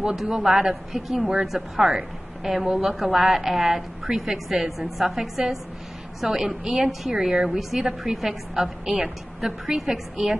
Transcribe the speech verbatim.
We'll do a lot of picking words apart, and we'll look a lot at prefixes and suffixes. So in anterior, we see the prefix of ant. The prefix ant